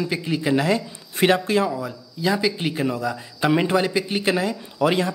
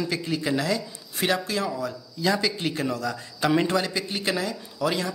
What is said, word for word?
पे क्लिक करना है, फिर आपको यहाँ ऑल यहाँ पे क्लिक करना होगा, कमेंट वाले पे क्लिक करना है और यहाँ